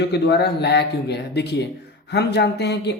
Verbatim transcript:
के द्वारा लाया क्यों गया है। देखिए हम जानते हैं कि